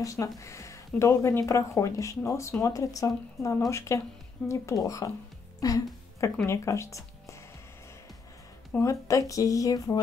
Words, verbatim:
Конечно, долго не проходишь, но смотрится на ножке неплохо, как мне кажется. Вот такие вот